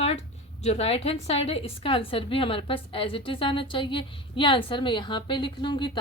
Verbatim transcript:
Part जो right hand side है इसका आंसर भी हमारे पास एज इट इज़ आना चाहिए। ये आंसर मैं यहाँ पे लिख लूँगी